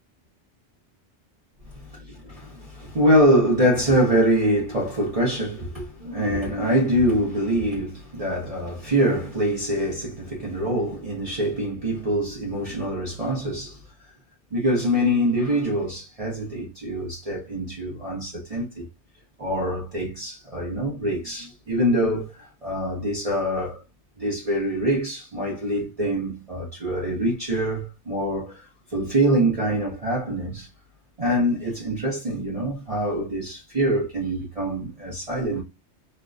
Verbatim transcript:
Well, that's a very thoughtful question. And I do believe that uh, fear plays a significant role in shaping people's emotional responses because many individuals hesitate to step into uncertainty or takes uh, you know risks, even though uh, these are these very risks might lead them uh, to a richer, more fulfilling kind of happiness. And it's interesting, you know, how this fear can become a silent